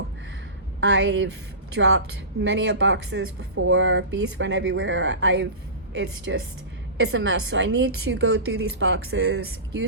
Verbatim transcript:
I've dropped many of boxes before. Bees went everywhere. I've, it's just, it's a mess. So I need to go through these boxes, use